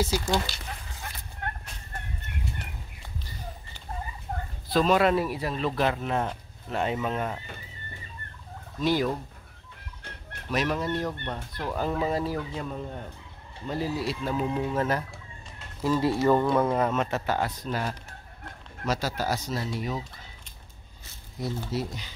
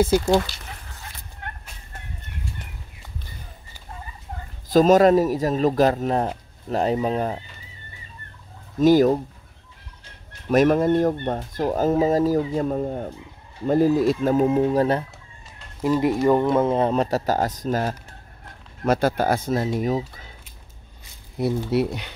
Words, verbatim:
Siko. So maraming isang lugar na na ay mga niyog. May mga niyog ba? So ang mga niyog niya mga maliliit na mumunga na. Hindi yung mga matataas na matataas na niyog. Hindi.